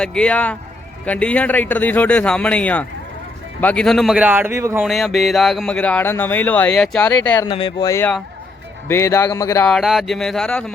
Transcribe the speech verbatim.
ਲੱਗੇ ਆ condition tractor ਦੀ ਤੁਹਾਡੇ ਸਾਹਮਣੇ ਹੀ ਆ। ਬਾਕੀ ਤੁਹਾਨੂੰ ਮਗਰਾੜ ਵੀ ਵਿਖਾਉਣੇ ਆ, ਬੇਦਾਗ ਮਗਰਾੜ ਆ, ਨਵੇਂ ਹੀ ਲਵਾਏ ਆ, ਚਾਰੇ ਟਾਇਰ ਨਵੇਂ ਪਵਾਏ ਆ, ਬੇਦਾਗ ਮਗਰਾੜ ਆ। ਜਿਵੇਂ ਸਾਰਾ